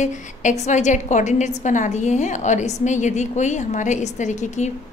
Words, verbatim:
x Y Z coordinates बना लिए हैं और इसमें यदि कोई हमारे इस तरीके की